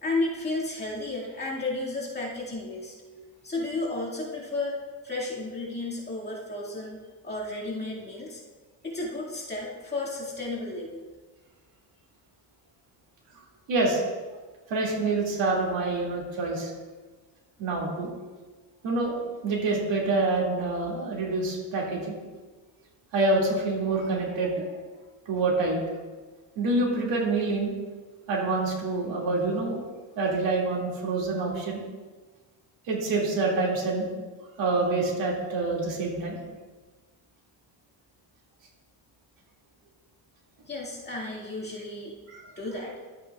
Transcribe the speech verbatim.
and it feels healthier and reduces packaging waste. So, do you also prefer fresh ingredients over frozen or ready made meals? It's a good step for sustainable living. Yes, fresh meals are my you know choice now too. You know, they taste better and uh, reduce packaging. I also feel more connected to what I eat. Do you prepare meal in advance to avoid you know uh, relying on frozen option? It saves uh, time and uh, waste at uh, the same time. Yes, I usually do that.